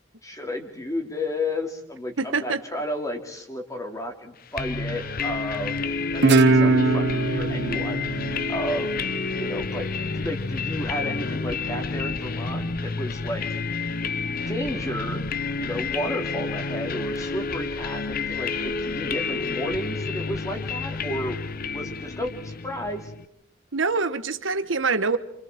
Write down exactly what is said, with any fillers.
should I do this? I'm like, I'm not trying to like slip on a rock and fight it. Um, that's not fun for anyone. Um, you know, but like, did you have anything like that there in Vermont that was like danger, you know, waterfall ahead or slippery path, anything like that? Did you get like warnings that it was like that, or was it just, oh, surprise? No, it would just kind of came out of nowhere.